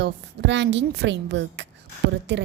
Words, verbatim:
of ranking framework പുറത്തിറക്കി.